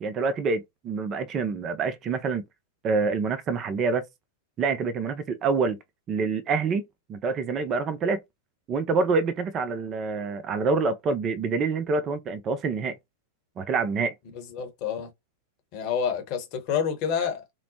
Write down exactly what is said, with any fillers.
يعني انت دلوقتي بقيت ما بقتش ما بقاش مثلا آه، المنافسه محليه بس، لا انت بقيت المنافس الاول للاهلي. ما انت دلوقتي الزمالك بقى رقم ثلاثه، وانت برضه بقيت بتنافس على ال- على دوري الابطال، ب- بدليل ان انت دلوقتي وانت انت واصل نهائي وهتلعب نهائي. بالظبط اه. يعني هو كاستقرار وكده